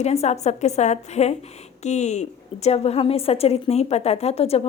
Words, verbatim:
experience आप सबके साथ है कि जब हमें सच्चरित्र नहीं पता था, तो जब